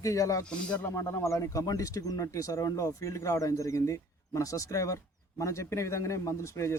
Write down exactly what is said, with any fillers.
ఇలా కునిజర్ల మండలం అలానే ఖమ్మం డిస్టిక్ ఉన్నట్టు సరౌండ్లో ఫీల్డ్కి రావడం జరిగింది మన సబ్స్క్రైబర్. మనం చెప్పిన విధంగానే మందులు స్ప్రే చేస్తాం.